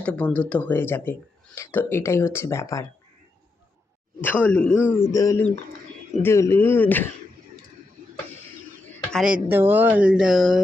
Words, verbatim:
সাথে বন্ধুত্ব হয়ে যাবে। তো এটাই হচ্ছে ব্যাপার। দোলু দোলু দোলু আরে দোল দোল